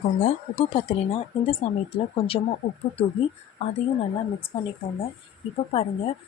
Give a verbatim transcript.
பண்ணிக்கோங்க. உப்பு பத்தலைனா இந்த சமயத்தில் கொஞ்சமாக உப்பு தூவி அதையும் நல்லா மிக்ஸ் பண்ணிக்கோங்க. இப்போ பாருங்கள்,